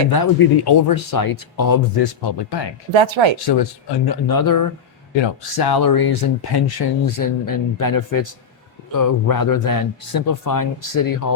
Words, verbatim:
And that would be the oversight of this public bank. That's right. So it's an- another, you know, salaries and pensions and, and benefits uh, rather than simplifying City Hall